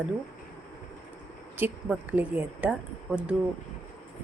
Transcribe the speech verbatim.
ನಾನು ಚಿಕ್ಕ ಮಕ್ಕಳಿಗೆ ಅಂತ ಒಂದು